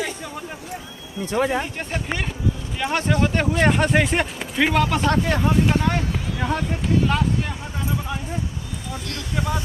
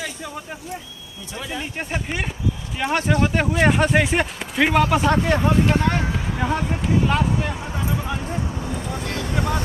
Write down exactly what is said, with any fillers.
ऐसे होते हुए नीचे हो जाए, नीचे से फिर यहाँ से होते हुए यहाँ से ऐसे फिर वापस आके यहाँ भी बनाए, यहाँ से फिर लास्ट में यहाँ दाना बनाएंगे और फिर उसके बाद